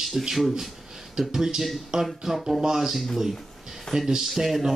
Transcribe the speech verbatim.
the truth, to preach it uncompromisingly, and to stand on